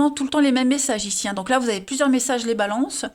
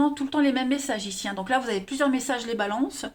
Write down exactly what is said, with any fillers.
tout le temps les mêmes messages ici. Hein. Donc là, vous avez plusieurs messages, les balances.